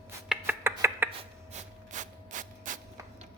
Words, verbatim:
(no speech)